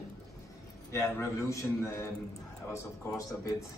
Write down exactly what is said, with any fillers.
Yeah, Revolution, um, I was of course a bit